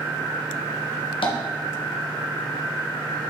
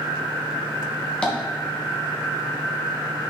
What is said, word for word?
(no speech)